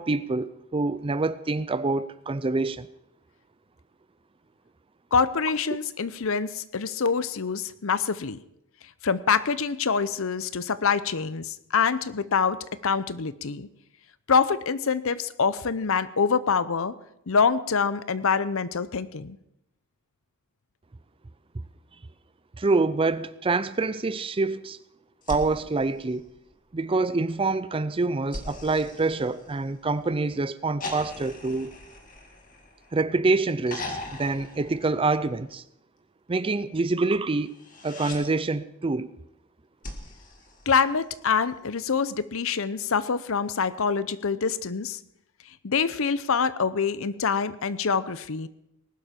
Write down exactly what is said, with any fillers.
people who never think about conservation. Corporations influence resource use massively, from packaging choices to supply chains, and without accountability. Profit incentives often man overpower long term environmental thinking. True, but transparency shifts power slightly because informed consumers apply pressure and companies respond faster to reputation risks than ethical arguments, making visibility a conversation tool. Climate and resource depletion suffer from psychological distance. They feel far away in time and geography.